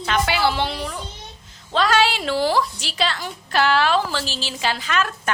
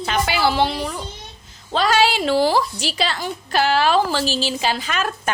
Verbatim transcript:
Capek ngomong mulu. Wahai Nuh, jika engkau menginginkan harta